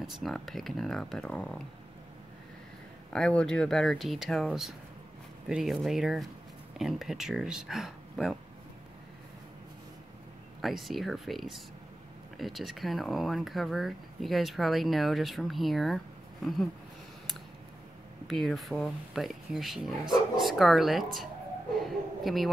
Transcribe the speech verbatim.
It's not picking it up at all. I will do a better details video later and pictures. Well, I see her face. It just kind of all uncovered. You guys probably know just from here. Beautiful, but here she is. Scarlet. Give me one.